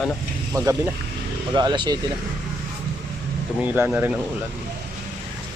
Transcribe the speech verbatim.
Ano, magabi na, mag-aalas siyete na. Tumila na rin ang ulan.